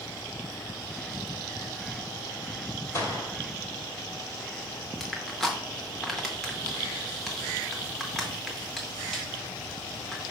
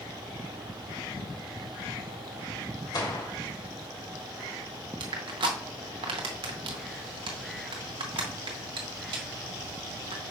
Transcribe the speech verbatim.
(no speech)